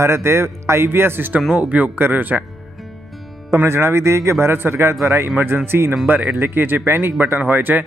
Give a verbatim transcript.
ભારતે આઈવીઆર સિસ્ટમનો ઉપયોગ કર્યો છે. તમને જણાવી દઈએ કે ભારત સરકાર દ્વારા ઇમરજન્સી નંબર એટલે કે જે પેનિક બટન હોય છે